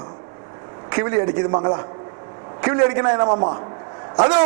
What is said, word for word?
கிவிலி அடிக்குதுமாங்களா? கிவிலி அடிக்கணும் என்னமாம்மா? அது